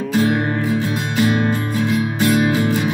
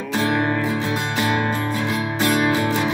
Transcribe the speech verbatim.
(no speech)